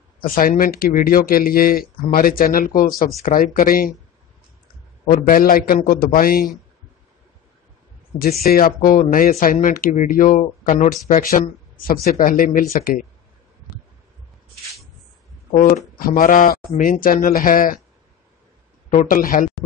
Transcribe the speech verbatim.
Assignment की video के लिए हमारे चैनल को सब्सक्राइब करें और बेल आइकन को दबाएं, जिससे आपको नए असाइनमेंट की वीडियो का नोटिफिकेशन सबसे पहले मिल सके। और हमारा मेन चैनल है टोटल हेल्प